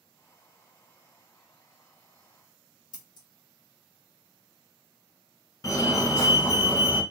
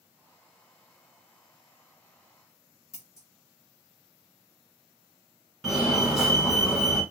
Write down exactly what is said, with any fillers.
(no speech)